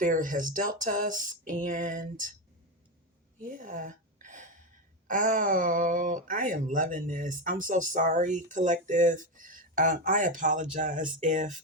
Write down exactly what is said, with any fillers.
Spirit has dealt us. And yeah. Oh, I am loving this. I'm so sorry, collective. Um, I apologize if